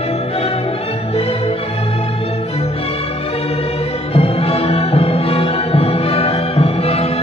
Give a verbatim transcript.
(no speech)